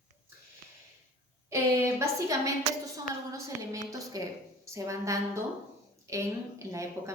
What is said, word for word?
Eh, básicamente estos son algunos elementos que se van dando en, en la época